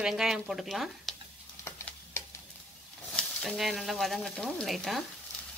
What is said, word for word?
வெங்காயம் போட்டுக்கலாம். வெங்காயம் நல்லா வதங்கட்டும் லைட்டா.